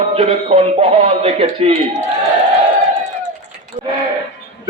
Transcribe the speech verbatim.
পর্যবেক্ষণ বহাল রেখেছি।